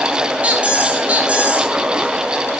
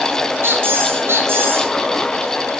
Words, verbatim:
(no speech)